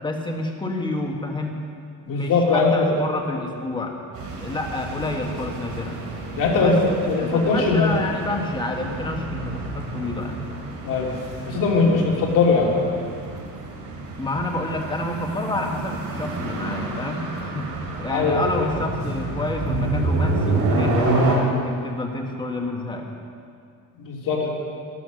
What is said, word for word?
بس مش كل يوم، فاهم؟ مش بالظبط حتى مش مره في الاسبوع، لا قليل خالص نازلها. يعني انت ما بتفضلش يعني بمشي عادي، ممكن امشي مسافات طويله يعني. ايوه بس ده مش بتفضله يعني. ما انا بقول لك انا بفضله على حسب الشخص اللي معايا، فاهم؟ يعني اه لو الشخص كويس والمكان رومانسي يفضل تمشي طول اليوم مش عارف. بالظبط.